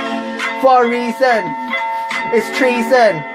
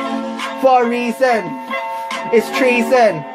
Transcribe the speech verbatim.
For reason, it's treason.